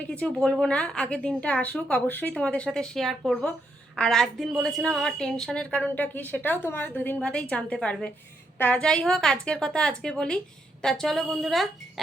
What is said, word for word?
কিছু বলবো না, আগের দিনটা আসুক, অবশ্যই তোমাদের সাথে শেয়ার করব। আর একদিন বলেছিলাম আমার টেনশনের কারণটা কি, সেটাও তোমার দুদিন বাদেই জানতে পারবে। তা যাই হোক, আজকের কথা আজকে বলি। তা চলো বন্ধুরা,